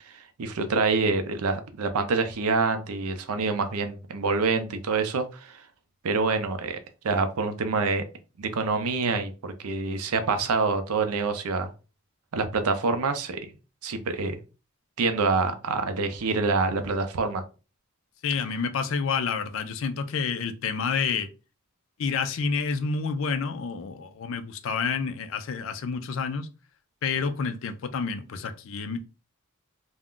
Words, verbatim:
Y Flutter ahí de, de la, de la pantalla gigante y el sonido más bien envolvente y todo eso. Pero bueno, eh, ya por un tema de, de economía y porque se ha pasado todo el negocio a, a las plataformas, eh, sí pre- eh, tiendo a, a elegir la, la plataforma. Sí, a mí me pasa igual, la verdad. Yo siento que el tema de ir a cine es muy bueno o, o me gustaba en, eh, hace, hace muchos años, pero con el tiempo también, pues aquí en mi